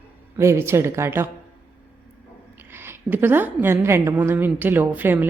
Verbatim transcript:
വേവിച്ചെടുക്കാം കേട്ടോ. ഇതിപ്പോൾ ഞാൻ രണ്ട് മൂന്ന് മിനിറ്റ് ലോ ഫ്ലെയിമിൽ